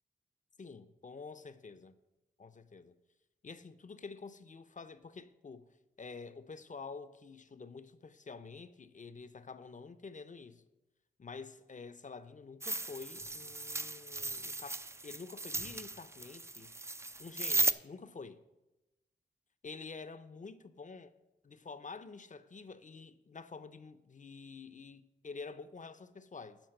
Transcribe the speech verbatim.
Sim, com certeza. Com certeza. E assim, tudo que ele conseguiu fazer, porque, tipo, é, o pessoal que estuda muito superficialmente, eles acabam não entendendo isso. Mas é, Saladino nunca foi um, um cap- ele nunca foi militarmente um gênio. Nunca foi. Ele era muito bom de forma administrativa e na forma de, de- e ele era bom com relações pessoais.